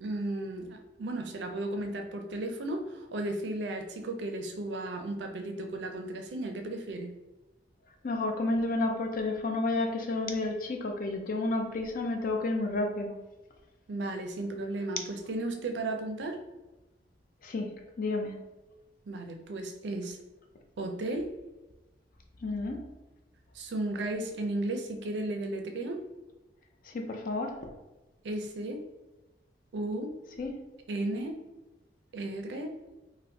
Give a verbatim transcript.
mm, bueno, se la puedo comentar por teléfono o decirle al chico que le suba un papelito con la contraseña. ¿Qué prefiere? Mejor coméntemela por teléfono, vaya que se lo olvide el chico, que yo tengo una prisa, me tengo que ir muy rápido. Vale, sin problema. Pues ¿tiene usted para apuntar? Sí, dígame. Vale, pues es hotel, uh-huh. Sunrise en inglés, si quiere le deletreo. Sí, por favor. S U N R